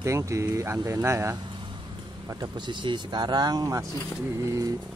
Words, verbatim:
di antena ya. Pada posisi sekarang masih di